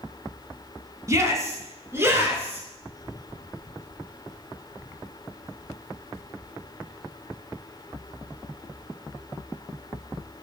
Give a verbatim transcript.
Yes! Yes!